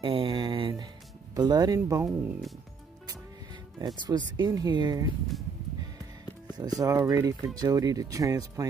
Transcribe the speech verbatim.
and blood and bone. That's what's in here. So it's all ready for Jody to transplant.